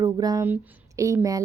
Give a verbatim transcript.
programme এই মেলা